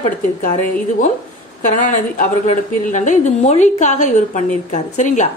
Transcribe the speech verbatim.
படுத்திருக்காரு. இதுவும் கருணாநிதி அவர்களோட பீரியட் நடந்த இது மொழிக்காக இவர் பண்ணியிருக்காரு. சரிங்களா?